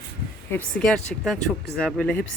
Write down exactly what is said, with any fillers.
Hepsi gerçekten çok güzel. Böyle hepsi